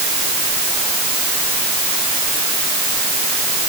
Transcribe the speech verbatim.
(no speech)